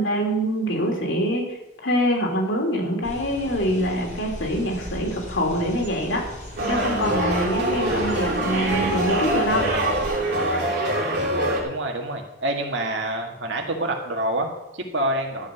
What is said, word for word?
đang kiểu sẽ thuê hoặc là mướn những cái người là ca sĩ, nhạc sĩ thực thụ để nó dạy đó. Các con là giống như Nga, Nga rồi đó. Đúng rồi, đúng rồi. Ê, nhưng mà hồi nãy tôi có đặt đồ á, shipper đang gọi